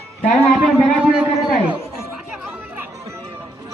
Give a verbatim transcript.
कारण आपण बराच वेळ करत आहे.